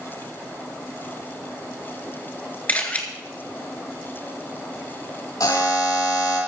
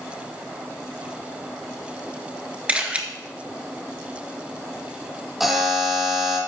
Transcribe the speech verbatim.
(no speech)